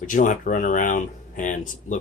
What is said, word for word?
but you don't have to run around and look